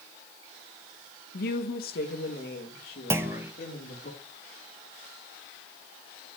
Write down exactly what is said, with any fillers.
You've mistaken the name, she remarked in the book.